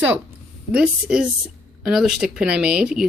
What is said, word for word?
So, this is another stick pin I made